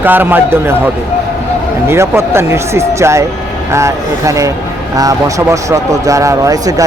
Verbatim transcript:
কার মাধ্যমে হবে? নিরাপত্তা নিশ্চিত চায় এখানে বসবাসরত যারা রয়েছে।